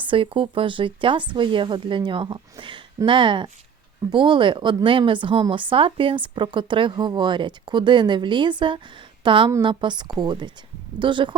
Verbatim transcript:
і купа життя свого для нього, не були одними з гомо сапіенс, про котрих говорять, куди не влізе, там напаскудить. Дуже